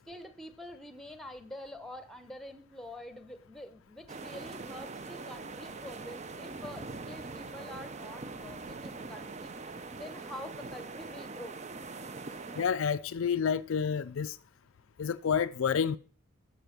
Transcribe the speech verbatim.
Skilled people remain idle or underemployed, whi- whi- which really hurts the country progress. If uh, skilled people are not working in the country, then how the country will grow? Yeah, actually, like uh, this is a quite worrying